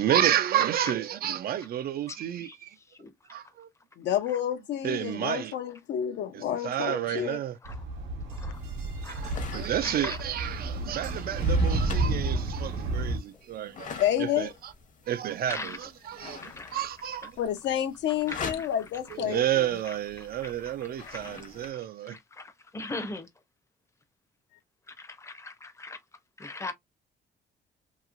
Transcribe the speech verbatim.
Minute, this shit might go to O T. Double O T. It might. It's tied right now. But that shit, back to back double O T games is fucking crazy. Like, if it, if it happens. For the same team too, like that's crazy. Yeah, like I know, I know they tired as hell. Like.